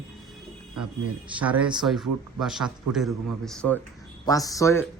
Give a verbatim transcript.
আপনার সাড়ে ছয় ফুট বা সাত ফুট এরকম হবে, ছয় পাঁচ ছয়